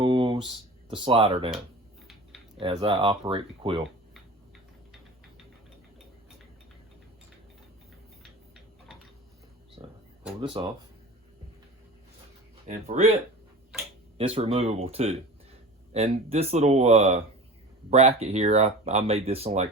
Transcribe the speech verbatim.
pulls the slider down as I operate the quill. So pull this off. And for it, it's removable too. And this little uh, bracket here, I, I made this in like